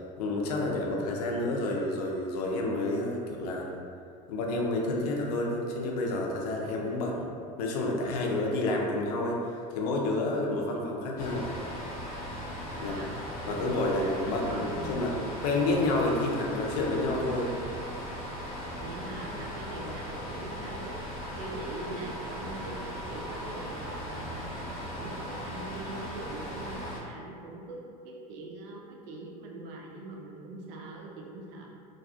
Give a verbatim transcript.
Ừm, chắc là để một thời gian nữa rồi rồi rồi em mới, kiểu là, bọn em mới thân thiết được hơn ấy, chứ như bây giờ thời gian em cũng bận. Nói chung là cả hai đứa đi làm cùng nhau ấy, thì mỗi đứa ở một văn phòng khác nhau. Ừm, và cứ mỗi lần bận, nói chung là quen biết nhau thì thi thoảng nói chuyện với nhau thôi.